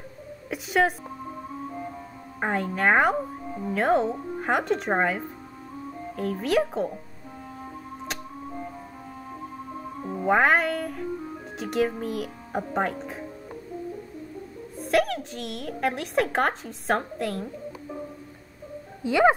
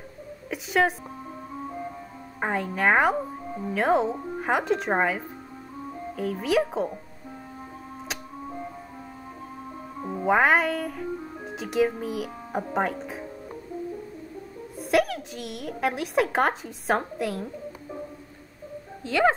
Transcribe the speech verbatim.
It's just, I now know how to drive a vehicle. Why did you give me a bike? Seiji, at least I got you something. Yes,